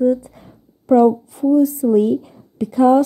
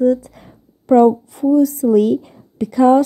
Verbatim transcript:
profusely because